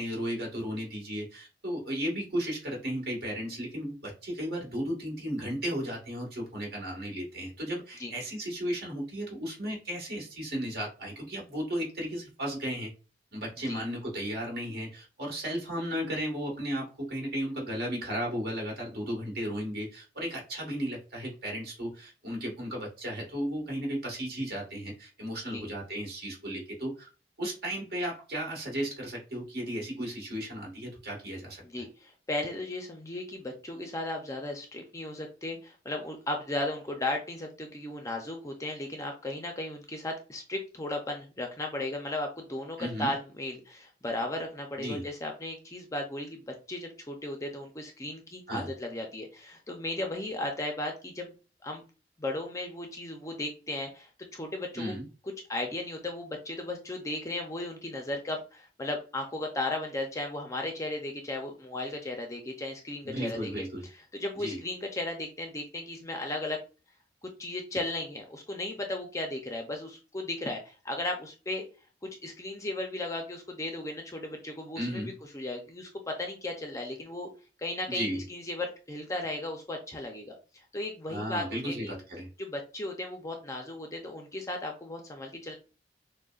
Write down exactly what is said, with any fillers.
रोएगा तो रोने दीजिए। तो ये भी कोशिश करते हैं कई पेरेंट्स, लेकिन बच्चे कई बार दो दो तीन तीन घंटे हो जाते हैं और चुप होने का नाम नहीं लेते हैं। तो जब जी। ऐसी सिचुएशन होती है तो उसमें कैसे इस चीज़ से निजात पाएँ? क्योंकि अब वो तो एक तरीके से फँस गए हैं, बच्चे जी। मानने को तैयार नहीं हैं और सेल्फ हार्म ना करें वो अपने आप को, कहीं न कहीं उनका गला भी खराब होगा, लगातार दो दो घंटे रोएँगे और एक अच्छा भी नहीं लगता है। पेरेंट्स तो उनके उनका बच्चा है तो वो कहीं न कहीं पसीज ही जाते हैं, इमोशनल हो जी। जाते हैं इस चीज़ को लेके। तो उस टाइम पे आप क्या सजेस्ट कर सकते हो कि यदि ऐसी कोई सिचुएशन आती है तो क्या किया जा सकता जी। है? पहले तो ये समझिए कि बच्चों के साथ आप ज़्यादा स्ट्रिक्ट नहीं हो सकते, मतलब उ आप ज़्यादा उनको डाँट नहीं सकते हो क्योंकि वो नाज़ुक होते हैं, लेकिन आप कहीं न कहीं उनके साथ स्ट्रिक्ट थोड़ापन रखना पड़ेगा। मतलब आपको दोनों का हुँ, हुँ। तालमेल बराबर रखना पड़ेगा। और जी। जैसे आपने एक चीज़ बात बोली कि बच्चे जब छोटे होते हैं तो उनको स्क्रीन की हाँ। आदत लग जाती है। तो मेरा वही आता है बात कि जब हम बड़ों में वो चीज़ वो देखते हैं, तो छोटे बच्चों को हुँ। कुछ आइडिया नहीं होता। वो बच्चे तो बस जो देख रहे हैं वो ही उनकी नज़र का मतलब आँखों का तारा बन जाता है, चाहे वो हमारे चेहरे देखे, चाहे वो मोबाइल का चेहरा देखे, चाहे स्क्रीन का चेहरा बिल्कुल, देखे। बिल्कुल। तो जब वो जी। स्क्रीन का चेहरा देखते हैं, देखते हैं कि इसमें अलग-अलग कुछ चीज़ें चल रही हैं, उसको नहीं पता वो क्या देख रहा है, बस उसको दिख रहा है। अगर आप उसपे कुछ स्क्रीन सेवर भी लगा के उसको दे दोगे ना छोटे बच्चे को, वो हुँ, उसमें भी हुँ। खुश हो जाएगा क्योंकि उसको पता नहीं क्या चल रहा है, लेकिन वो कहीं न कहीं जी। स्क्रीन सेवर हिलता रहेगा, उसको अच्छा लगेगा। तो एक वही हाँ, बात होती बिल्कुल है सही कि बात कह रहे हैं। जो बच्चे होते हैं वो बहुत नाज़ुक होते हैं, तो उनके साथ आपको बहुत सँभल के चल